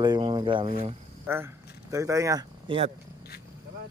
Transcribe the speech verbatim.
Lagi mau ngegamnya. Ah, tayo tayo nga. Ingat.